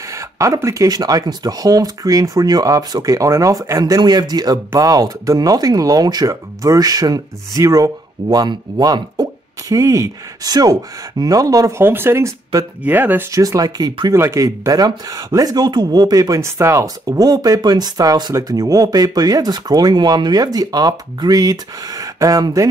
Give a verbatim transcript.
Add application icons to the home screen for new apps, okay, on and off. And then we have the About, the Nothing Launcher version zero one one. Okay, so not a lot of home settings, but yeah, that's just like a preview, like a beta. Let's go to Wallpaper and Styles. Wallpaper and Styles, select a new wallpaper. We have the scrolling one, we have the upgrade, and then